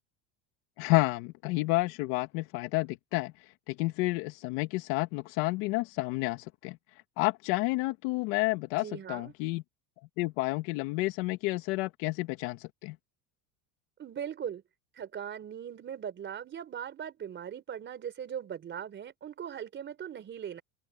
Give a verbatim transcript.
हाँ, कई बार शुरुआत में फ़ायदा दिखता है, लेकिन फिर समय के साथ नुकसान भी ना सामने आ सकते हैं। आप चाहें ना तो मैं बता जी सकता हूँ हाँ, कि ऐसे उपायों के लंबे समय के असर आप कैसे पहचान सकते हैं। बिल्कुल। थकान, नींद में बदलाव या बार-बार बीमारी पड़ना जैसे जो बदलाव हैं, उनको हल्के में तो नहीं लेना।